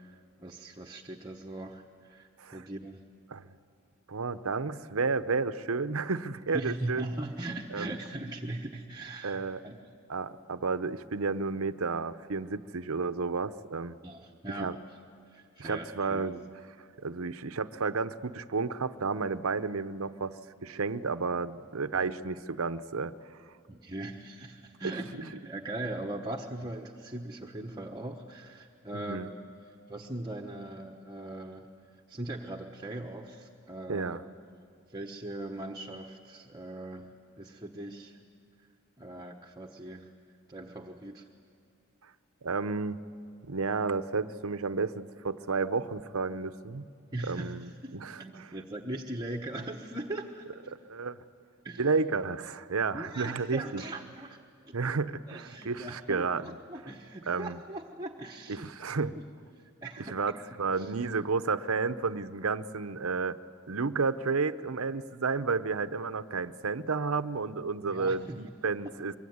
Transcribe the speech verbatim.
Was, was steht da so bei dir? Boah, Dunks wäre wär schön. wäre schön. ähm, okay. äh, aber ich bin ja nur eins Meter vierundsiebzig oder sowas. Ähm, ja. Ich habe ich hab zwar, also ich, ich hab zwar ganz gute Sprungkraft, da haben meine Beine mir noch was geschenkt, aber reicht nicht so ganz. Äh, okay. Ja, geil, aber Basketball interessiert mich auf jeden Fall auch. Ähm, mhm. Was sind deine, äh, es sind ja gerade Playoffs, äh, ja. welche Mannschaft äh, ist für dich äh, quasi dein Favorit? Ähm, ja, das hättest du mich am besten vor zwei Wochen fragen müssen. ähm, Jetzt sag nicht die Lakers. Die Lakers, ja, richtig. Richtig geraten. Ähm, ich, ich war zwar nie so großer Fan von diesem ganzen äh, Luka-Trade, um ehrlich zu sein, weil wir halt immer noch keinen Center haben und unsere Defense ist